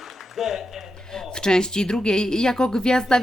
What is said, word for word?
W części drugiej jako gwiazda